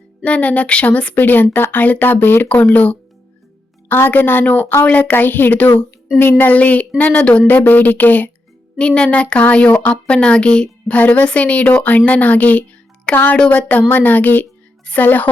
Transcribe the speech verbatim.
ನನ್ನನ್ನು ಕ್ಷಮಿಸ್ಬಿಡಿ ಅಂತ ಅಳ್ತಾ ಬೇಡ್ಕೊಂಡ್ಲು. ಆಗ ನಾನು ಅವಳ ಕೈ ಹಿಡಿದು, ನಿನ್ನಲ್ಲಿ ನನ್ನದೊಂದೇ ಬೇಡಿಕೆ, ನಿನ್ನನ್ನ ಕಾಯೋ ಅಪ್ಪನಾಗಿ, ಭರವಸೆ ನೀಡೋ ಅಣ್ಣನಾಗಿ, ಕಾಡುವ ತಮ್ಮನಾಗಿ, ಸಲಹೋ